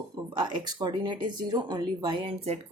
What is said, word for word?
uh, x coordinate is zero, only y and z